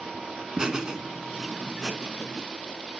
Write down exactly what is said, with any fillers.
(no speech)